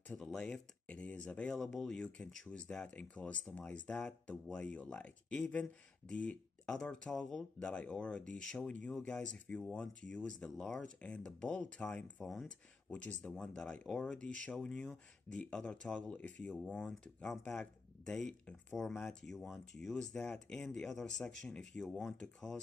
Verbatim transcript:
to the left, it is available. You can choose that and customize that the way you like. Even the other toggle that I already showing you guys, if you want to use the large and the bold time font, which is the one that I already shown you, the other toggle if you want to compact date and format, you want to use that. In the other section, if you want to cause